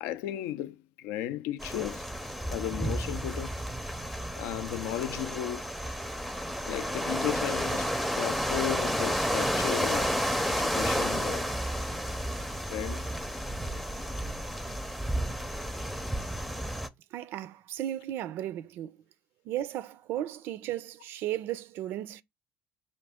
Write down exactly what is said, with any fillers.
I think the trend teachers are the most important, and the knowledgeable, like the people can uh, follow the structured education model, right? I absolutely agree with you. Yes, of course, teachers shape the students'